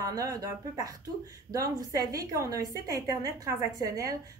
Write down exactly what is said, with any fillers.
en a d'un peu partout. Donc, vous savez qu'on a un site Internet transactionnel